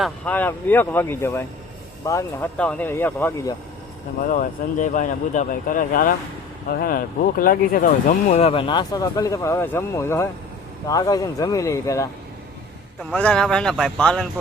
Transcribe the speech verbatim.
સાડા એક વાગી જાવ ભાઈ, બાર ને સત્તાવન થઈ એક વાગી જાવ. મારો સંજયભાઈ ને બુધાભાઈ કરે છે આરામ. હવે ને ભૂખ લાગી છે તો હવે જમવું છે ભાઈ. નાસ્તો તો કરી પણ હવે જમવું છે. તો આગળ જઈને જમી લઈએ પહેલાં. તો મજા ને આપણે ને ભાઈ પાલનપુર